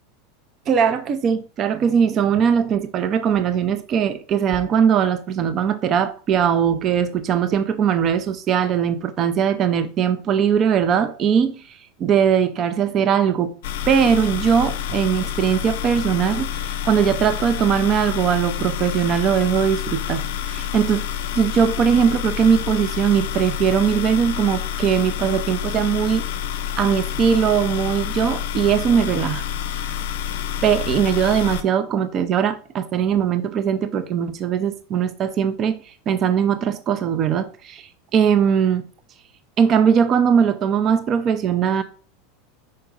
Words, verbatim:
Claro que sí, claro que sí, son una de las principales recomendaciones que, que se dan cuando las personas van a terapia o que escuchamos siempre como en redes sociales, la importancia de tener tiempo libre, ¿verdad? Y de dedicarse a hacer algo. Pero yo, en mi experiencia personal, cuando ya trato de tomarme algo a lo profesional, lo dejo de disfrutar. Entonces, yo, por ejemplo, creo que mi posición y prefiero mil veces como que mi pasatiempo sea muy a mi estilo, muy yo, y eso me relaja pe- y me ayuda demasiado, como te decía ahora, a estar en el momento presente porque muchas veces uno está siempre pensando en otras cosas, ¿verdad? Em, en cambio, ya cuando me lo tomo más profesional,